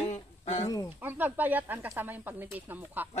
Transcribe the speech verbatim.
Ang pagpayat, ang kasama yung pagnipis ng mukha.